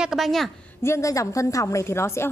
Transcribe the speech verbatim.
các bạn nha. Riêng cái dòng thân thòng này thì nó sẽ